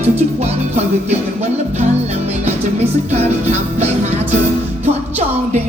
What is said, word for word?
ทุกๆวันคอยก็เกี่ยวกันวันละพันและไม่น่าจะไม่สักครั้งขับไปหาเธอขอจองเด